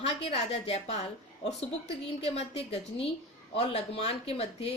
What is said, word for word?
वहाँ के राजा जयपाल और सुबुक्तजीन के मध्य गजनी और लगमान के मध्य